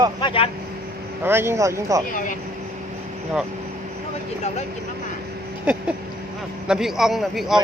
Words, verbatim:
มาจันเอาไว้ยิงเขายิงเขายิงเขายิงเขาไม่กินเราได้กินน้ำหมาน้ำพริกอ่องน้ำพริกอ่อง